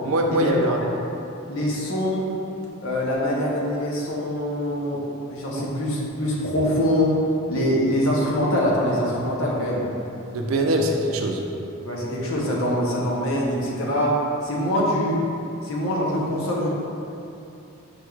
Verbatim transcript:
Moi, moi, il y avait un- les sons, euh, la manière dont les sons, genre c'est plus, plus profond, les, les instrumentales, attends, les instrumentales quand même. De P N L, c'est quelque chose. Ouais, c'est quelque chose, ça t'en- ça t'emmène, et cetera. C'est moins du. C'est moins genre je consomme